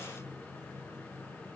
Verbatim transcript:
(no speech)